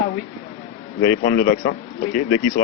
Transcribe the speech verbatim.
Ah oui. Vous allez prendre le vaccin? Ok. Dès qu'il sera